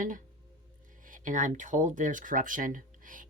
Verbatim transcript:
and I'm told there's corruption,